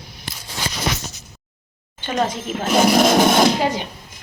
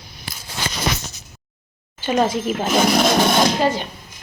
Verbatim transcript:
চলো আজকে কি বাজার, ঠিক আছে।